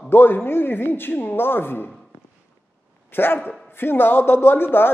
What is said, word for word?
dois mil e vinte e nove, certo? Final da dualidade.